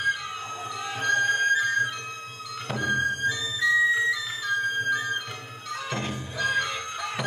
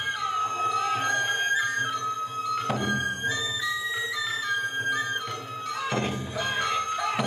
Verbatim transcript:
(no speech)